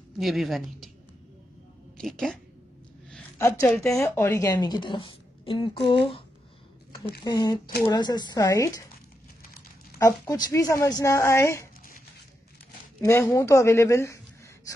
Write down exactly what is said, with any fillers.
ये भी one eighty. ठीक है, अब चलते हैं ओरिगेमी की तरफ। इनको करते हैं थोड़ा सा साइड। अब कुछ भी समझ ना आए, मैं हूं तो अवेलेबल।